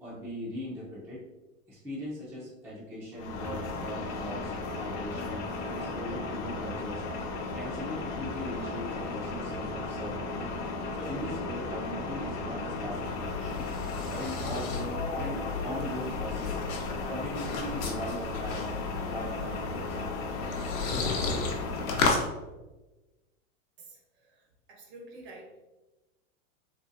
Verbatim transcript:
or be reinterpreted. Experience such as education, work, workshops, foundation, exposure to new cultures can significantly reshape the perception of self. So in this way, community is not a static institution, but an ongoing and ongoing process continuously developed as life continues. Absolutely right.